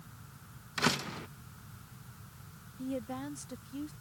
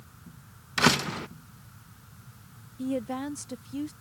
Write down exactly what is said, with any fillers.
He advanced a few